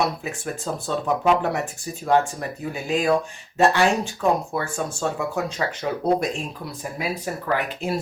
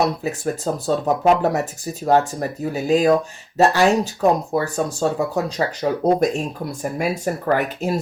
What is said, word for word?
conflicts with some sort of a problematic situation med juleleo. Det är inte kom för some sort of a contractual overeenkomst and mensen krijg in